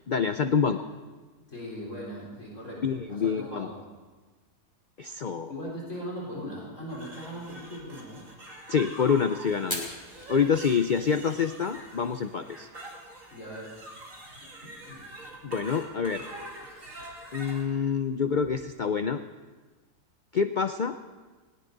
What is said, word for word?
Dale, hacerte un banco. Sí, buena, sí, correcto. Bien, Hacerte bien, un vamos. banco. Eso. Igual te estoy ganando por una. Ah, no, me estás ganando tú por una. Sí, por una te estoy ganando. Ahorita si, si aciertas esta, vamos empates. Ya, a ver. Bueno, a ver. Mm, yo creo que esta está buena. ¿Qué pasa